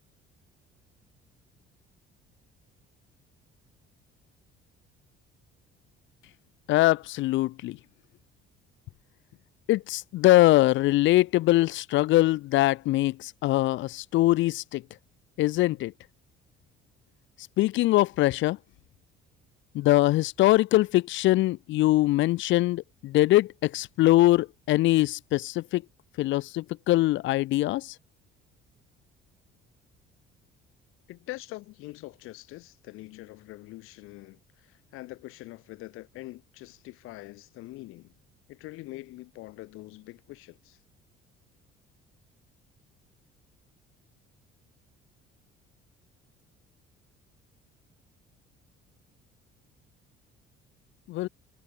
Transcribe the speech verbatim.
Absolutely. It's the relatable struggle that makes a story stick, isn't it? Speaking of pressure, the historical fiction you mentioned, did it explore any specific philosophical ideas? It touched on themes of justice, the nature of revolution, and the question of whether the end justifies the meaning. It really made me ponder those big questions. Well,